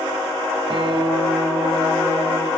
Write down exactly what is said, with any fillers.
(no speech)